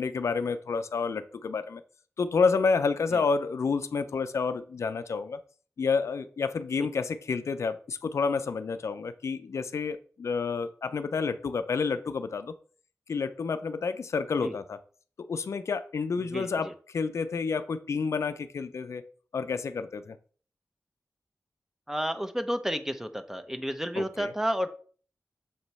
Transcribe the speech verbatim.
के बारे में थोड़ा-सा और लट्टू के बारे में। तो थोड़ा-सा मैं हल्का-सा जी। और रूल्स में थोड़े-से और जानना चाहूँगा या अ, या फिर गेम कैसे खेलते थे आप? इसको थोड़ा मैं समझना चाहूँगा कि जैसे अ, आपने बताया लट्टू का, पहले लट्टू का बता दो कि लट्टू में आपने बताया कि सर्कल जी। होता था। तो उसमें क्या जी, इंडिविजुअल्स जी, जी। आप खेलते थे या कोई टीम बना के खेलते थे और कैसे करते थे? अ, उसमें दो तरीके से होता था, इंडिविजुअल भी होता ओके, था और